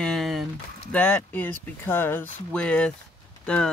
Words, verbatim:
And that is because with the